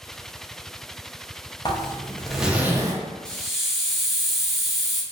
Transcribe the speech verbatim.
(no speech)